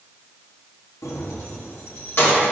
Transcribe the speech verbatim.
(no speech)